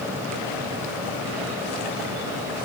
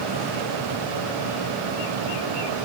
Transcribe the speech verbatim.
(no speech)